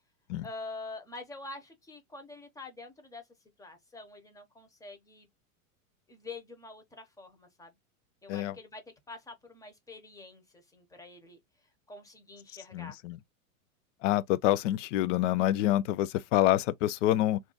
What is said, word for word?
Hã, mas eu acho que quando ele tá dentro dessa situação, ele não consegue ver de uma outra forma, sabe. Eu acho que É. ele vai ter que passar por uma experiência, assim, pra ele conseguir Sim, enxergar. sim. Ah, total sentido, né, não adianta você falar se a pessoa não